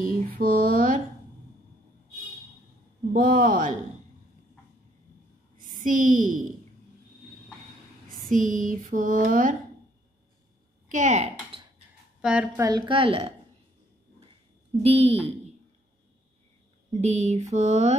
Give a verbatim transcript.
B for ball. C. C for cat, purple color. D. D for